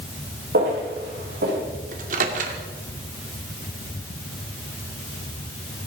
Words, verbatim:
(no speech)